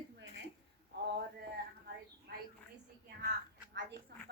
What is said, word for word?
हुए हैं और हमारे भाई उमेश जी के यहाँ आज एक